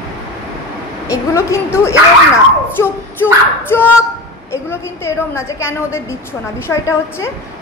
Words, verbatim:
এগুলো কিন্তু এরকম না, চুপ চুপ চুপ, এগুলো কিন্তু এরকম না যে কেন ওদের দিচ্ছ না। বিষয়টা হচ্ছে